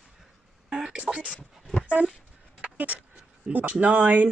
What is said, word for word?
nine